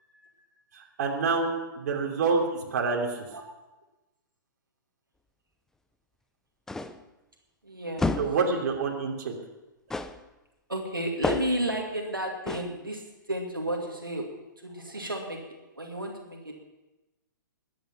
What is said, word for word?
and now the result is paralysis. Yeah. So what is your own intake? Okay, let me liken that thing, this thing to what you say to decision making when you want to make it